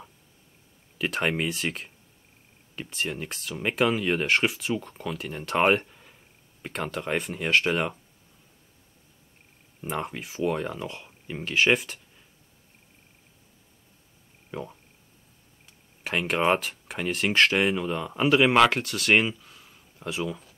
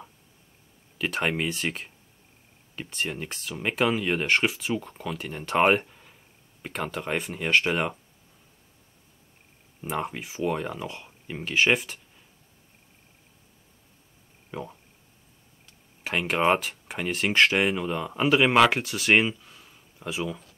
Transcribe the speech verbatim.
Detailmäßig gibt es hier nichts zu meckern. Hier der Schriftzug Continental, bekannter Reifenhersteller, nach wie vor ja noch im Geschäft. Ja, kein Grat, keine Sinkstellen oder andere Makel zu sehen. Also